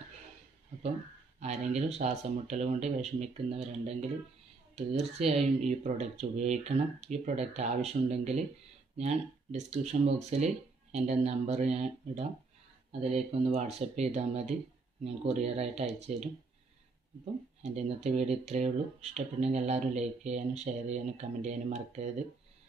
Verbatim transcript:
അപ്പം ആരെങ്കിലും ശ്വാസം മുട്ടൽ കൊണ്ട് വിഷമിക്കുന്നവരുണ്ടെങ്കിൽ തീർച്ചയായും ഈ പ്രൊഡക്റ്റ് ഉപയോഗിക്കണം. ഈ പ്രൊഡക്റ്റ് ആവശ്യമുണ്ടെങ്കിൽ ഞാൻ ഡിസ്ക്രിപ്ഷൻ ബോക്സിൽ എൻ്റെ നമ്പർ ഞാൻ ഇടാം, അതിലേക്കൊന്ന് വാട്സപ്പ് ചെയ്താൽ മതി, ഞാൻ കൊറിയറായിട്ട് അയച്ചു തരും. അപ്പം എൻ്റെ ഇന്നത്തെ വീഡിയോ ഇത്രയേ ഉള്ളൂ. ഇഷ്ടപ്പെട്ടെങ്കിൽ എല്ലാവരും ലൈക്ക് ചെയ്യാനും ഷെയർ ചെയ്യാനും കമൻറ്റ് ചെയ്യാനും മറക്കരുത്.